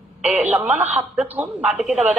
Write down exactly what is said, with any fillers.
لما انا حطيتهم بعد كده بدات